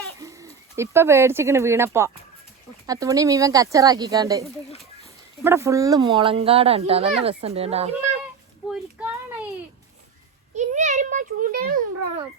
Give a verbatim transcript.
ഇപ്പൊ പേടിച്ചിക്കണ് വീണപ്പോ ആ തുണി മീവൻ കച്ചറാക്കിക്കാണ്ട്. ഇവിടെ ഫുള്ള് മുളങ്കാടാണ് കേട്ടോ, നല്ല രസമുണ്ട് കേട്ടാ.